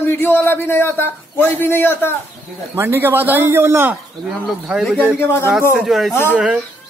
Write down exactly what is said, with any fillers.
Video वाला भी नहीं आता, कोई भी नहीं आता। मंडी के बाद आएंगे बोलना। अभी हम लोग ढाई बजे के बाद रात से जो है ऐसे जो है